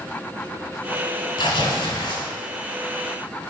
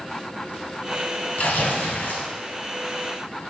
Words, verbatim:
(no speech)